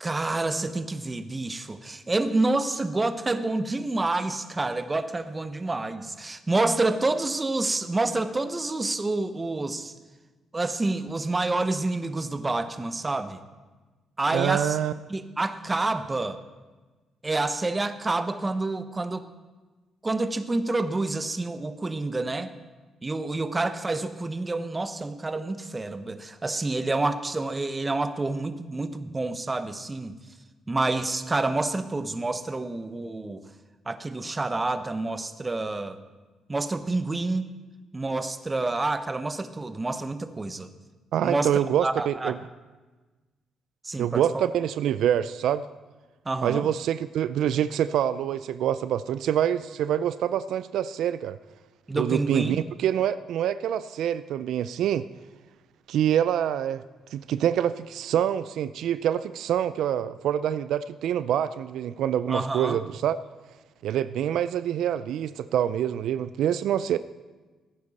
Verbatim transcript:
Cara, você tem que ver, bicho. É, nossa, Gotham é bom demais, cara. Gotham é bom demais. Mostra todos os, mostra todos os, os, os assim, os maiores inimigos do Batman, sabe? Aí a Ah, série acaba, é, a série acaba quando, quando, quando tipo introduz assim o, o Coringa, né? E o, e o cara que faz o Coringa é um, nossa, é um cara muito fera. Assim, ele é um, ati- ele é um ator muito, muito bom, sabe? Assim, mas, cara, mostra todos. Mostra o, o- aquele o Charada, mostra, mostra o Pinguim, mostra, ah, cara, mostra tudo, mostra muita coisa. ah, então Mostra eu gosto também, a, eu, a- sim, eu pode gosto falar. também desse universo, sabe? Mas eu vou Aham. ser que, pelo jeito que você falou aí, você gosta bastante, você vai, você vai gostar bastante da série, cara. Do Do, do Pinguim. Pinguim, porque não é, não é aquela série também assim, que ela é- que, que tem aquela ficção científica, aquela ficção, aquela fora da realidade que tem no Batman de vez em quando, algumas coisas, Aham. sabe? Ela é bem mais ali realista, tal mesmo. Ali. Pensa numa série.